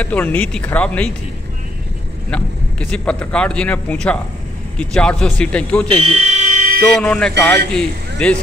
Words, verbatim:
तो नीति खराब नहीं थी ना। किसी पत्रकार जी ने पूछा कि चार सौ सीटें क्यों चाहिए, तो उन्होंने कहा कि देश